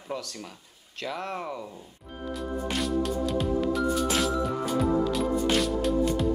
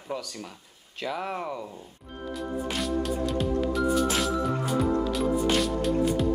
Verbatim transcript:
próxima. Tchau!